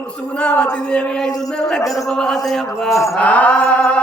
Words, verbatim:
సుగుణావతి దేవి ఐదు నెలల గర్భవతి అవ్వ